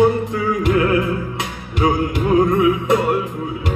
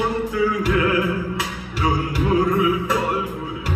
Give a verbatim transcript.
눈물을 떨고